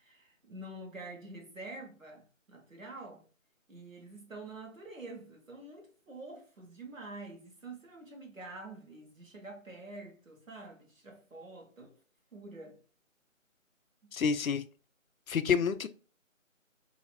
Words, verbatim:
num lugar de reserva natural, e eles estão na natureza. São muito fofos demais e são extremamente amigáveis, de chegar perto, sabe, de tirar foto, fura. Sim, sim. Fiquei muito